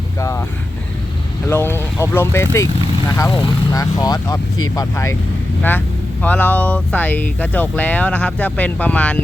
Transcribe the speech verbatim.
ก็ลงอบรมเบสิกนะครับผมนะคอร์สออฟขี่ปลอดภัยนะพอเราใส่กระจกแล้วนะครับจะเป็นประมาณ